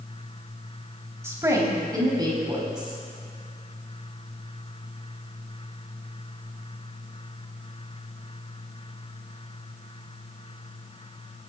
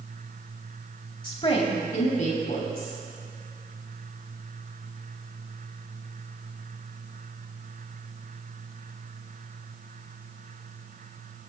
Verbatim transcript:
Spring in the Big Woods.